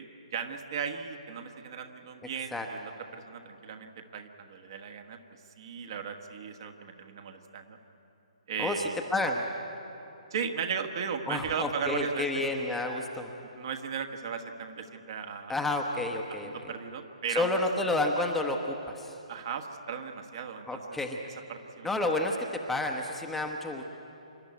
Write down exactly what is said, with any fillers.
ya no esté ahí, que no me esté generando ningún bien y que la Exacto. otra persona tranquilamente pague cuando le dé la gana, pues sí, la verdad sí es algo que me termina molestando. Oh, ¿sí te Eh, pagan? sí, me han llegado, te digo, me han llegado a pagar Okey, varias qué veces. bien, me da gusto. No es dinero que se va exactamente siempre a a Ah, okey, a okey, fondo okey. perdido, pero aún Solo no te lo así dan cuando lo ocupas. ajá, o sea, se tardan demasiado, entonces Okey. esa parte sí me No, lo bueno es que te pagan, eso sí me da mucho gusto.